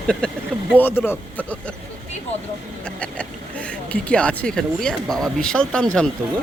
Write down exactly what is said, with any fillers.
বদরক্ত কি কি আছে এখানে? ওরে বাবা, বিশাল তামঝাম তো গো।